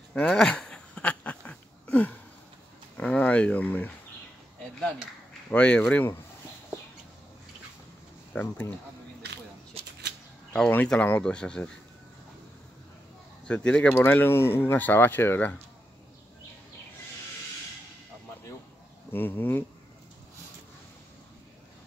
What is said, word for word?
Ay, Dios mío. Es Dani. Oye, primo. Está empeñado. Está bonita la moto esa. Se, se tiene que ponerle un, un azabache, ¿verdad? Uh-huh.